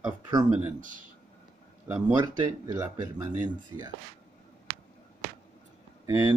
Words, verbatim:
of permanence, la muerte de la permanencia. And